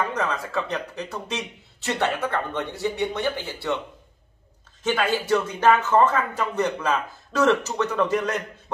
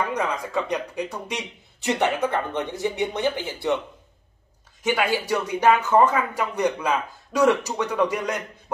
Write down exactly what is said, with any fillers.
rằng là sẽ cập nhật cái thông tin, truyền tải cho tất cả mọi người những diễn biến mới nhất tại hiện trường. Hiện tại hiện trường thì đang khó khăn trong việc là đưa được trụ bê tông đầu tiên lên.